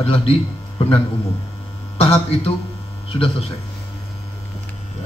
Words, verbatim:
adalah di pemilihan umum. Tahap itu sudah selesai.